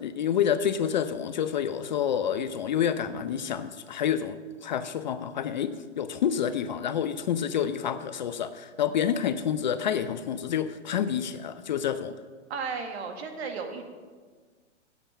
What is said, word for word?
为了追求这种，就是说有时候一种优越感嘛，你想还有一种快速方法，发现哎有充值的地方，然后一充值就一发不可收拾，然后别人看你充值，他也想充值，就攀比起来了，就这种。哎呦，真的有一